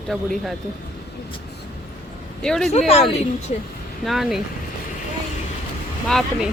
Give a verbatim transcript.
ટબડી ખાતું એવડી જ લેવાની છે. ના નહીં માપ નહીં.